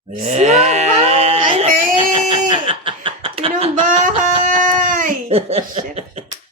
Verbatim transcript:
Yeah! Ay, pinang bahay! Shit.